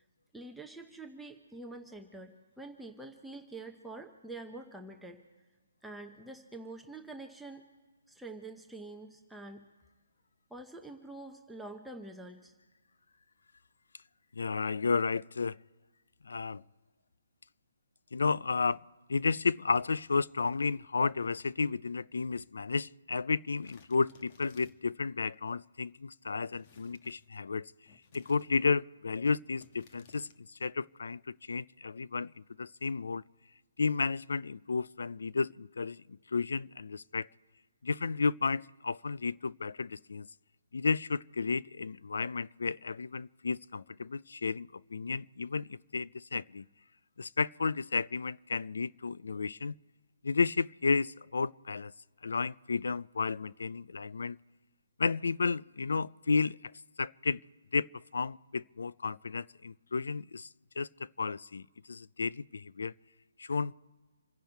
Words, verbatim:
Leadership should be human centered. When people feel cared for, they are more committed. And this emotional connection strengthens teams and also improves long term results. Yeah, you're right. Uh, uh, You know, uh, leadership also shows strongly in how diversity within a team is managed. Every team includes people with different backgrounds, thinking styles, and communication habits. A good leader values these differences instead of trying to change everyone into the same mold. Team management improves when leaders encourage inclusion and respect. Different viewpoints often lead to better decisions. Leaders should create an environment where everyone feels comfortable sharing opinion even if they disagree. Respectful disagreement can lead to innovation. Leadership here is about balance, allowing freedom while maintaining alignment. When people, you know, feel accepted, they perform with more confidence. Inclusion is just a policy; it is a daily behavior shown